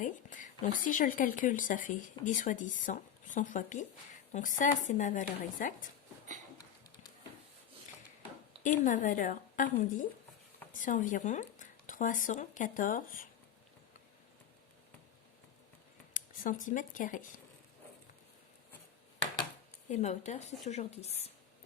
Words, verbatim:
Donc si je le calcule, ça fait dix fois dix, cent, cent fois pi. Donc ça, c'est ma valeur exacte. Et ma valeur arrondie, c'est environ trois cent quatorze centimètres carrés. Et ma hauteur, c'est toujours dix.